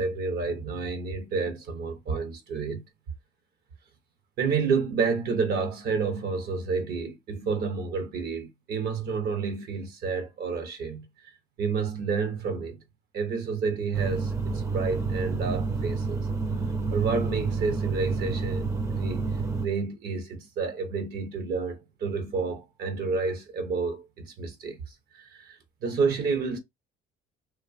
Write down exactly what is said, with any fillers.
Agree right now. I need to add some more points to it. When we look back to the dark side of our society before the Mughal period, we must not only feel sad or ashamed, we must learn from it. Every society has its bright and dark faces. But what makes a civilization gre- great is its the ability to learn, to reform, and to rise above its mistakes. The social evils